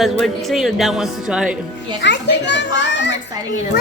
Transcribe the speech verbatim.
What do you say your dad wants to try it? Yeah, I think the pot, the more exciting it is.